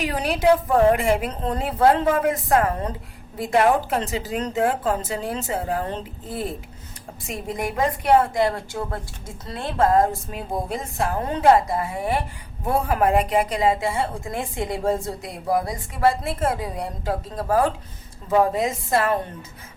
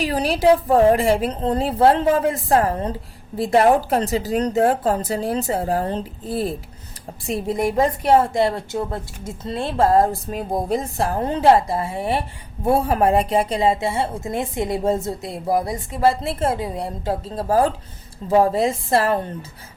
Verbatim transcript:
unit of word having only one vowel sound without considering the consonants around it. अब सिबिलेबल्स क्या होता है बच्चों? बच जितने बार उसमें वोवेल साउंड आता है वो हमारा क्या कहलाता है? उतने सिलेबल्स होते हैं. वॉवेल्स की बात नहीं कर रही हूँ, I am talking about vowel sound.